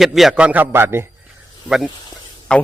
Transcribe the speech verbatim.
เฮ็ดเวียกก่อนครับบาดนี้บัน